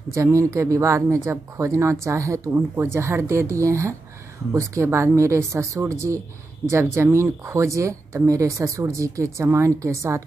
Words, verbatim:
ज़मीन के विवाद में जब खोजना चाहे तो उनको जहर दे दिए हैं। उसके बाद मेरे ससुर जी जब ज़मीन खोजे तो मेरे ससुर जी के चमाइन के साथ